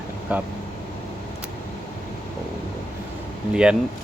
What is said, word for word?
ครับเหรียญ